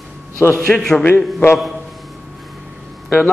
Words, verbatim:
So it's Chitrobi, but